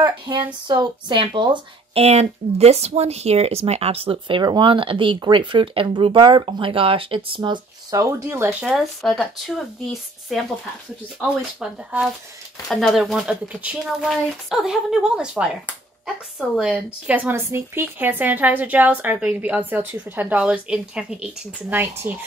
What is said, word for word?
hand soap samples. And this one here is my absolute favorite one, the grapefruit and rhubarb. Oh my gosh, it smells so delicious. So I got two of these sample packs, which is always fun to have. Another one of the Kachina wipes. Oh, they have a new wellness flyer. Excellent. You guys want a sneak peek? Hand sanitizer gels are going to be on sale two for ten dollars in campaign eighteen to nineteen.